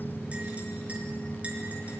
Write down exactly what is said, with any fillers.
(no speech)